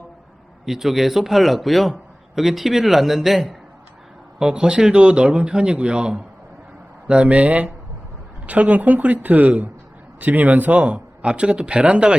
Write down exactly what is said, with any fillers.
이쪽에 소파를 놨고요. 여기 티비를 놨는데 어, 거실도 넓은 편이고요. 그 다음에 철근 콘크리트 집이면서 앞쪽에 또 베란다가